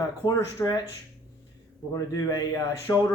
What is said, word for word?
uh, corner stretch. We're going to do a uh, shoulder